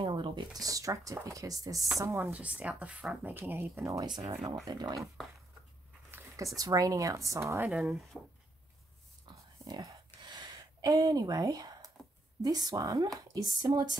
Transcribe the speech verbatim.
a little bit distracted because there's someone just out the front making a heap of noise. I don't know what they're doing because it's raining outside and yeah. Anyway, this one is similar to